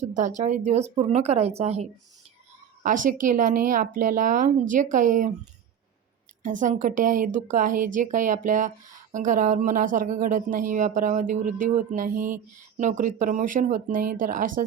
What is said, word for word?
सुद्धा चाळीस दिवस पूर्ण करायचं आहे. असे केल्याने आपल्याला जे काही संकटे आहे, दुःख आहे, जे काही आपल्या घरावर मनासारखं घडत नाही, व्यापारामध्ये वृद्धी होत नाही, नोकरीत प्रमोशन होत नाही, तर असं